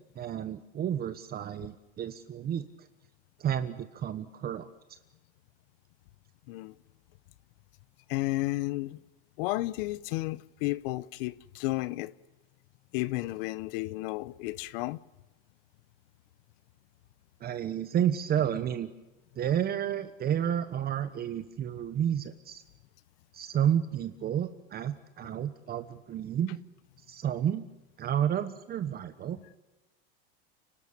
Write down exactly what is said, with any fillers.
and oversight is weak can become corrupt. Mm. And why do you think people keep doing it even when they know it's wrong? I think so. I mean, there there are a few reasons. Some people act out of greed, some out of survival,